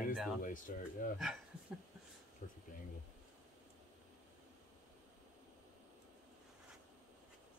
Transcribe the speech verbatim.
It is down. The lay start, yeah. Perfect angle.